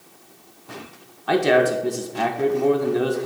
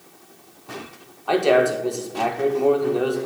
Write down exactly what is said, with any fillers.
I doubt if Missus Packard, more than those